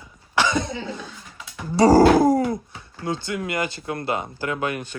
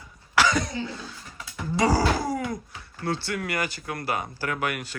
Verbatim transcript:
Бу! Ну цим м'ячиком, да. Треба інший.